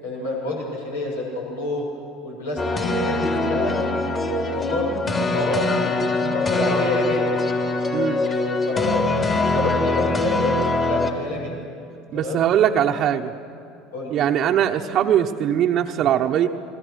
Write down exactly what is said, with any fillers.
يعني المواد الداخليه زي البطلون والبلاستيك بس هقول لك على حاجه، يعني انا اصحابي مستلمين نفس العربيه